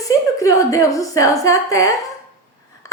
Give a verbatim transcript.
O princípio criou Deus os céus e a terra.